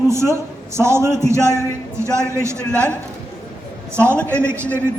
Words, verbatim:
Sağlığı ticari, ticarileştirilen, sağlık emekçileri